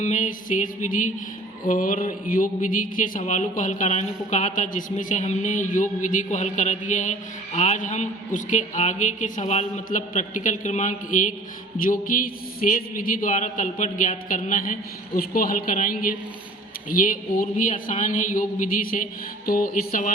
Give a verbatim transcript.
में शेष विधि और योग विधि के सवालों को हल कराने को कहा था, जिसमें से हमने योग विधि को हल करा दिया है। आज हम उसके आगे के सवाल मतलब प्रैक्टिकल क्रमांक एक जो कि शेष विधि द्वारा तलपट ज्ञात करना है उसको हल कराएंगे। ये और भी आसान है योग विधि से। तो इस सवाल